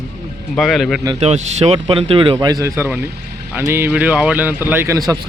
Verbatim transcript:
बघायला भेटणार. तेव्हा शेवटपर्यंत व्हिडिओ पाहायचा आहे सर्वांनी. आणि व्हिडिओ आवडल्यानंतर लाईक आणि सबस्क्राईब